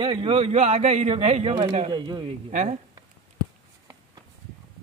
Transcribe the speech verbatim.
यो यो आगे हीरो है यो बता यो